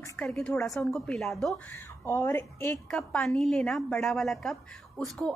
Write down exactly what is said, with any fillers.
Mix करके थोड़ा सा उनको पिला दो। और एक कप पानी लेना, बड़ा वाला कप, उसको